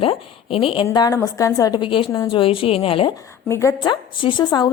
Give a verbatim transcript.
ഇനി എന്താണ് മുസ്കാൻ സർട്ടിഫിക്കേഷൻ എന്ന് ചോദിച്ചു കഴിഞ്ഞാൽ മികച്ച ശിശു സൗഹൃദ